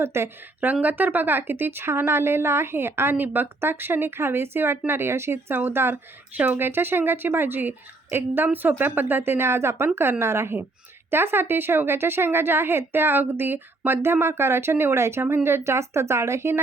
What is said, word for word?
होते. रंग तर बघा किती छान आलेला आहे आणि बघता क्षणी खावीशी वाटणारी अशी चवदार शेवग्याच्या शेंगाची भाजी एकदम सोप्या पद्धतीने आज आपण करणार आहे. त्यासाठी शेवग्याच्या शेंगा ज्या आहेत त्या अगदी मध्यम आकाराच्या निवडायच्या, म्हणजे जास्त जाडही नाही